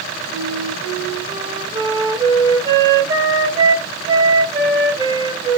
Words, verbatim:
(no speech)